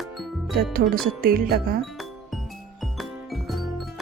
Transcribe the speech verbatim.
त्यात थोडंसं तेल टाका